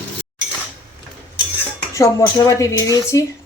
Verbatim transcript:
সব মশলাপাতি দিয়ে দিয়েছি।